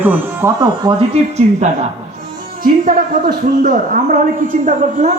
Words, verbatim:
দেখুন কত পজিটিভ চিন্তাটা চিন্তাটা কত সুন্দর। আমরা হলে কি চিন্তা করতাম,